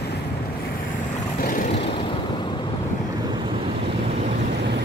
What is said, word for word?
(no speech)